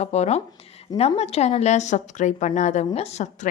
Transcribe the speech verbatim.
போகிறோம். நம்ம சேனலை சப்ஸ்கிரைப் பண்ணாதவங்க சப்ஸ்கிரைப்